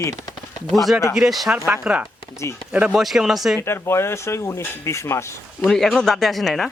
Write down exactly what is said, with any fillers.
গুজরাটি গিরের ষাঁড় পাকড়া। জি। এটা বয়স কেমন আছে? এটার বয়স ওই উনিশ বিশ মাস। উনি এখনো দাঁতে আসে নাই না?